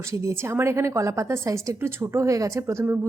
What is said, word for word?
বসিয়ে দিয়েছি। আমার এখানে কলা পাতার সাইজটা একটু ছোট হয়ে গেছে, প্রথমে